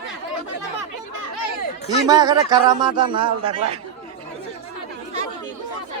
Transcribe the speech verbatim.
ఈ మాకడ కర్ర మాట నాలుగు